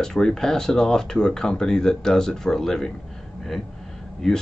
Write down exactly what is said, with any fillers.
where you pass it off to a company that does it for a living. Okay? You